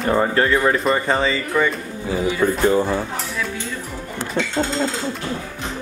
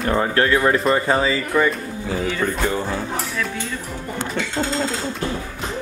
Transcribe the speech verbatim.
Alright, go get ready for it, Callie, quick. Yeah, they're pretty cool, huh? They're beautiful.